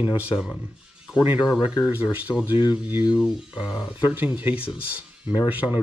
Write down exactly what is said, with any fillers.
oh seven. According to our records, they're still due you uh, thirteen cases. Mariano